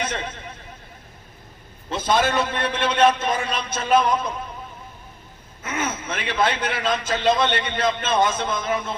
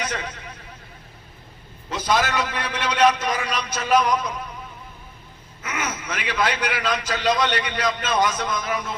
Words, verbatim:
वो सारे लोग मुझे मिले, बोले यार तुम्हारा नाम चल रहा वहां पर। मैंने कहा भाई मेरा नाम चल रहा हुआ, लेकिन मैं अपने वहां से मांग रहा हूँ